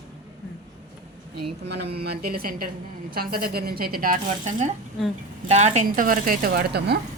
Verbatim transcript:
ఇప్పుడు మనం మధ్యలో సెంటర్ చంక దగ్గర నుంచి అయితే డాట్ పడతాం కదా, డాట్ ఎంత వరకు అయితే పడతామో